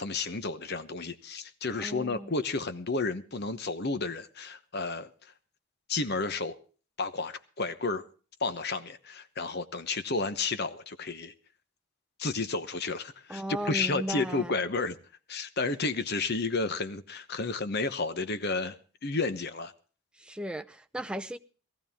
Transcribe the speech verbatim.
他们行走的这样东西。就是说呢，过去很多人不能走路的人，呃，进门的时候把拐拐棍放到上面，然后等去做完祈祷，我就可以自己走出去了，哦、就不需要借助拐棍了。但是这个只是一个很很很美好的这个愿景了。是，那还是